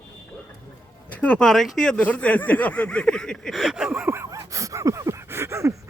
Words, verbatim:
মারে কি ধরতে আসছে